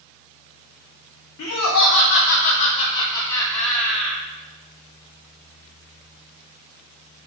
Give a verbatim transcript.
(no speech)